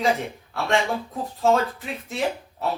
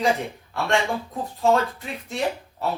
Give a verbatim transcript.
ঠিক আছে, আমরা একদম খুব সহজ ট্রিক্স দিয়ে